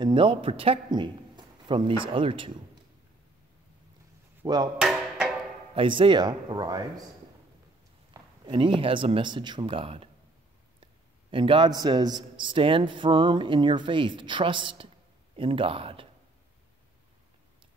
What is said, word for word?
and they'll protect me from these other two. Well, Isaiah arrives, and he has a message from God. And God says, stand firm in your faith. Trust in God.